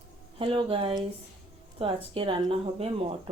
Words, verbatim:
hello guys, তো আজকে রান্না হবে মটর